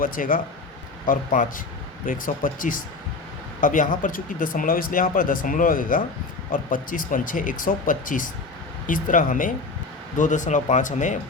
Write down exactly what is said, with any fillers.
बचेगा और पाँच, तो एक सौ पच्चीस। अब यहाँ पर चूँकि दशमलव इसलिए यहाँ पर दशमलव लगेगा और पच्चीस पंछे एक सौ पच्चीस। इस तरह हमें दो दशमलव पाँच हमें